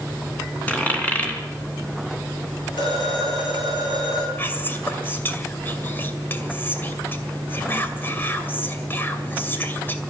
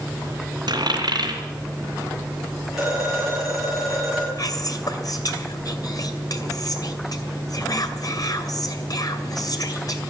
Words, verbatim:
As he pushed the blinking sweet throughout the house and down the street,